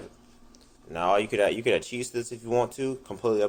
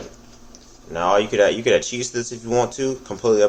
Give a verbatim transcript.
Now you could add, you could add cheese to this if you want to, completely up